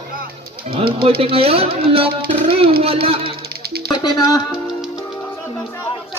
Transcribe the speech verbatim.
Ang pwede ngayon, long through, wala. Pwede na.